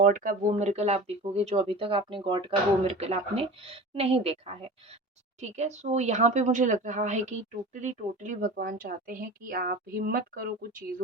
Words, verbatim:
God का वो miracle आप देखोगे जो अभी तक आपने गॉड का वो मिरेकल आपने नहीं देखा है। ठीक है, सो यहाँ पे मुझे लग रहा है कि टोटली टोटली भगवान चाहते हैं कि आप हिम्मत करो कुछ चीज़ों